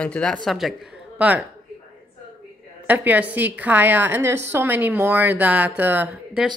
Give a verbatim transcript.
into that subject. But F B R C, Kaya, and there's so many more that uh, there's